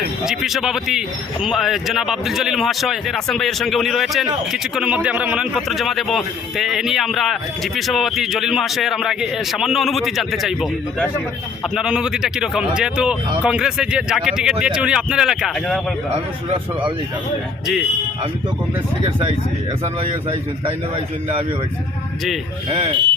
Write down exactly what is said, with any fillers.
GP সভাপতি জনাব আব্দুল জলিল মহাশয় রাসেল ভাইয়ের সঙ্গে উনি রয়েছেন। কিছুক্ষণের মধ্যে আমরা মনোনয়নপত্র জমা দেব। তো এ নিয়ে আমরা জিপি সভাপতি জলিল মহাশয়ের আমরা সামান্য অনুভূতি জানতে চাইব। আপনার অনুভূতিটা কীরকম, যেহেতু কংগ্রেসে যে যাকে টিকিট দিয়েছে উনি আপনার এলাকা? জি, আমি তো কংগ্রেস টিকিট চাইছি, এসান ভাইও চাইছেন, তাইনো ভাইছেন না, আমিও ভাইছি। জি হ্যাঁ।